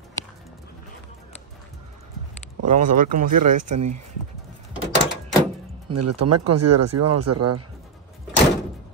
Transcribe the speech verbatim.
Ahora vamos a ver cómo cierra esta, ni, ni le tomé consideración al cerrar.